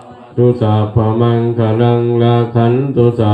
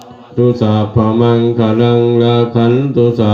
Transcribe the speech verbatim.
ตุสัพพมังคลังราคันตุสัพ